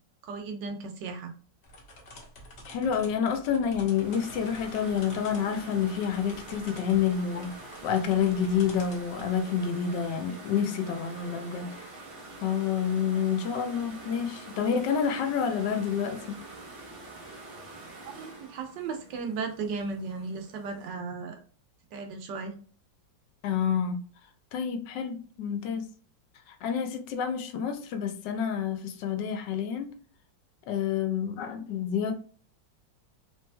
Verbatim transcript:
قوي جدا كسياحة. حلو أوي. أنا أصلا يعني نفسي أروح إيطاليا. أنا طبعا عارفة إن فيها حاجات كتير تتعمل و... وأكلات جديدة وأماكن جديدة، يعني نفسي طبعا والله بجد. فإن شاء الله ماشي. طب هي كندا حر ولا برد دلوقتي؟ بتحسن بس كانت برد جامد يعني، لسه بادئة تتعدل شوية. اه. طيب حلو ممتاز. أنا يا ستي بقى مش في مصر، بس أنا في السعودية حاليا. أم، زيارة